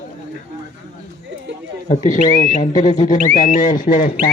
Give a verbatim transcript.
अतिशय शांततेने चालले असलेला